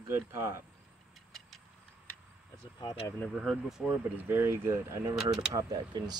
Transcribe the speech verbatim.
Good pop. That's a pop I've never heard before, but it's very good. I never heard a pop that good.